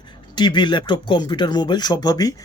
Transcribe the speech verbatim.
TV, laptop, computer, mobile সবভাবেই